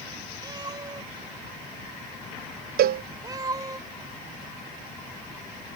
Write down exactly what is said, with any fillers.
(no speech)